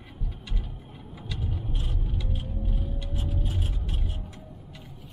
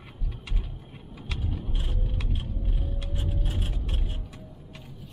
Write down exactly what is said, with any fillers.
(no speech)